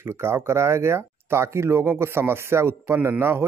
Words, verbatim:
छिड़काव कराया गया ताकि लोगों को समस्या उत्पन्न न हो।